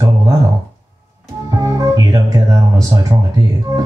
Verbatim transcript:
Got all that on. You don't get that on a Cytronic, do you?